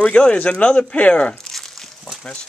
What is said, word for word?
Here we go, there's another pair. Mark Miss.